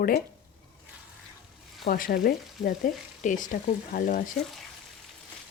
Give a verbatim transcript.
করে কষাবে যাতে টেস্টটা খুব ভালো আসে।